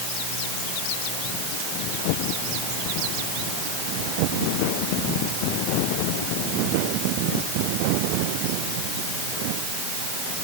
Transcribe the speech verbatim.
(no speech)